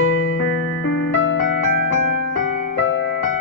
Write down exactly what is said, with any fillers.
(no speech)